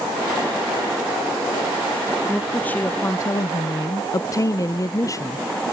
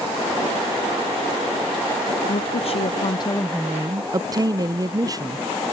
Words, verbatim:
Yurtkuchi, upon telling her name, obtained immediate admission.